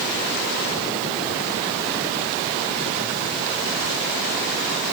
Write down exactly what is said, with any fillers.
(no speech)